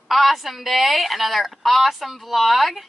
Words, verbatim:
awesome day, another awesome vlog.